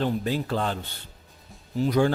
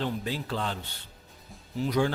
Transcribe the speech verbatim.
bem claros. Um jornalista